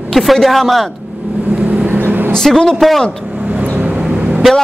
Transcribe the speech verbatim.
que foi derramado. Segundo ponto,